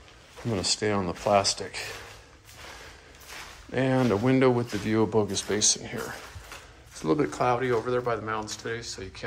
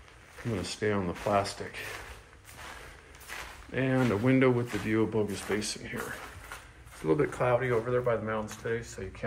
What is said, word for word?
I'm gonna stay on the plastic. And a window with the view of Bogus Basin here. It's a little bit cloudy over there by the mountains today, so you can't